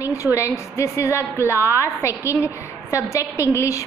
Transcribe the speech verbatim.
Students, this is a class second subject English